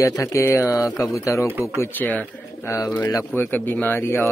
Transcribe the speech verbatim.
यह था कि कबूतरों को कुछ लकवे की बीमारी